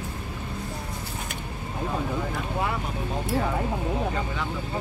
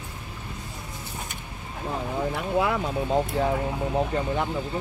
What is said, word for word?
Nắng quá mà mười một giờ mười một giờ mười lăm rồi.